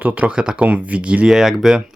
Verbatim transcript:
to trochę taką wigilię jakby.